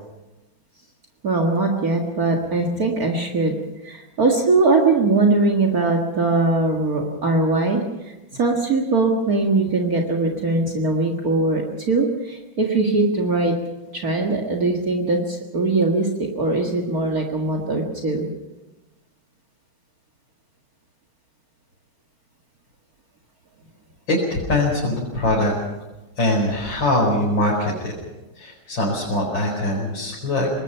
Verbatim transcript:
Well, not yet, but I think I should. Also, I've been wondering about the R O I. Some people claim you can get the returns in a week or two if you hit the right trend. Do you think that's realistic or is it more like a month or two? It depends on the product and how you market it. Some small items like